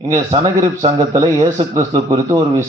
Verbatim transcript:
இங்கே சனகிரிப் சங்கத்தில் இயேசு கிறிஸ்து குறித்து ஒரு